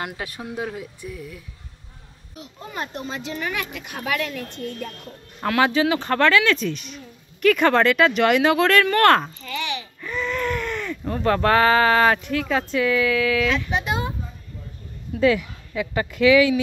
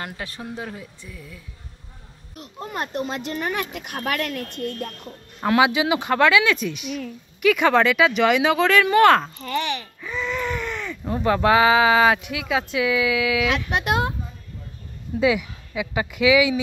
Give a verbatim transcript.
গানটা সুন্দর হয়েছে। ও মা, তোমার জন্য না একটা খাবার এনেছি, এই দেখো। আমার জন্য খাবার এনেছিস? কি খাবার এটা? জয়নগরের মোয়া? হ্যাঁ। ও বাবা, ঠিক আছে, দে একটা খেয়ে নি।